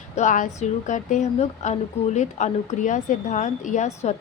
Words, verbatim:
तो आज शुरू करते हैं हम लोग अनुकूलित अनुक्रिया सिद्धांत या स्वतः